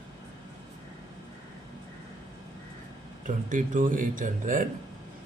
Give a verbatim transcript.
twenty-two eight hundred